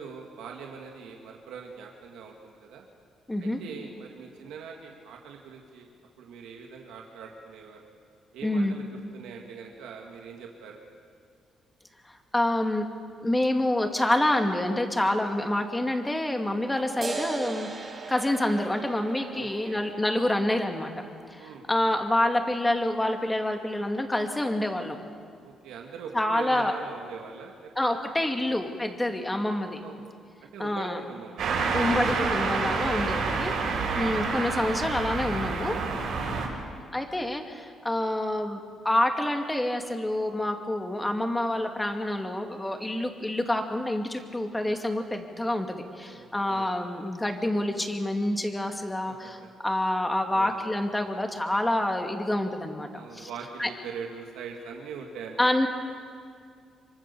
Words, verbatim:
So, బాల్యం అనేది మరపురాని జ్ఞాపకంగా ఉంటుంది కదా! హుహు. అయితే మరి మీ చిన్ననాటి ఆటల గురించి అప్పుడు మీరు ఏ విధంగా ఆటలు ఆడుకునేవారు? ఏం హ్మ్. ఆటలు గుర్తున్నాయంటే గనక మీరేం చెప్తారు? ఆహ్, హ్మ్. మేము చాలా అండి. అంటే చాలా మ మాకేంటంటే మమ్మీ వాళ్ళ సైడు కజిన్స్ అందరూ. అంటే మమ్మీకి ఓకే. నల్ నలుగురు అన్నయ్యలనమాట. హ్మ్. ఆహ్, వాళ్ళ పిల్లలు, వాళ్ళ పిల్లలు, వాళ్ళ పిల్లలు అందరం కలిసే ఉండేవాళ్ళం. ఓకే. అందరూ ఒకటే చాలా మందిలో ఉండేవాళ్ళా? ఆ! లేకపోతే ఒకటే ఇల్లు పెద్దది అమ్మమ్మది. ఓహ్! అంటే ఆ! ఉమ్మడి కుటుంబంలాగా. ఉమ్మడి కుటుంబంలాగా ఉండేది. హ్మ్. కొన్ని సంవత్సరాలు అలానే ఉన్నాము. అయితే ఆహ్, ఆటలంటే అసలు మాకు అమ్మమ్మ వాళ్ళ ప్రాంగణంలో వ ఇల్లు ఇల్లు కాకుండా ఇంటి చుట్టూ ప్రదేశం గూడా పెద్దగా ఉంటది. ఓకే. ఆహ్, గడ్డి మొలిచి మంచిగా అసలా ఆహ్, ఆ బావుంది. వాకిలంతా గూడా చాలా ఇదిగా ఉంటదనమాట. అవును. వాకిలి, అయ్ పెరడు, సైడ్స్ అన్నీ ఉంటాయన్నమాట. అన్